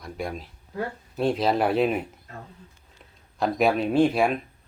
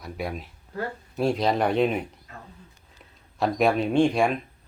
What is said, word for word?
ขันแปมนี่มีแผนแล้วยายหนุ่ยขันแปมนี่มีแผน